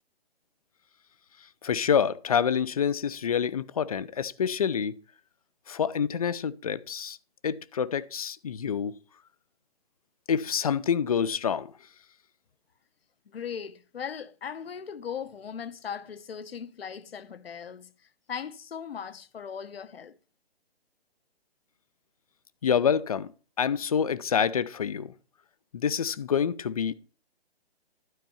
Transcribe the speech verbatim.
For sure, travel insurance is really important, especially for international trips. It protects you if something goes wrong. Great. Well, I'm going to go home and start researching flights and hotels. Thanks so much for all your help. You're welcome. I'm so excited for you. This is going to be